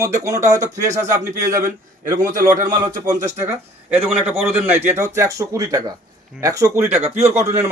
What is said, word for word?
মধ্যে কোনোটা হয়তো ফ্রেশ আছে আপনি পেয়ে যাবেন। এরকম হচ্ছে লটের মাল হচ্ছে পঞ্চাশ টাকা। এই দেখুন একটা বড়দের নাইটি, এটা হচ্ছে একশো কুড়ি টাকা, একশো কুড়ি টাকা পিওর কটনের।